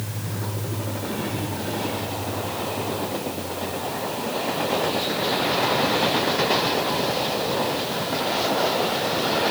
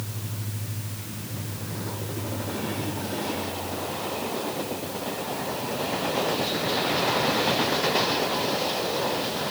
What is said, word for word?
(no speech)